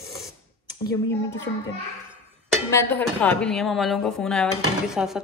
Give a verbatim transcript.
Yummy yummy किस्म के। मैं तो हर खा भी लिया, मामा लोगों का फ़ोन आया हुआ था, उनके साथ साथ